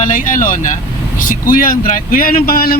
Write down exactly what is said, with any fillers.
Malay Alona, si Kuya ang driver. Kuya, anong pangalan